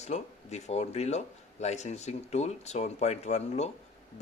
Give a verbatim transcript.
లో the ఫౌండరీలో licensing tool seven point వన్లో